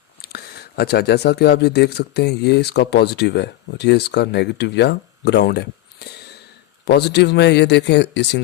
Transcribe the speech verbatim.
अच्छा, जैसा कि आप ये देख सकते हैं, ये इसका पॉजिटिव है और ये इसका नेगेटिव या ग्राउंड है। पॉजिटिव में ये देखें, ये